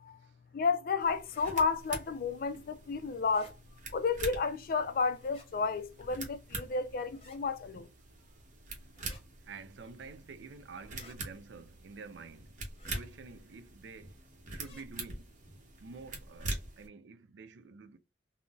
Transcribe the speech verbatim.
Yes, they hide so much like the moments they feel lost or they feel unsure about their choice when they feel they are carrying too much alone. And sometimes they even argue with themselves in their mind, questioning if they should be doing more. Uh, I mean, if they should do,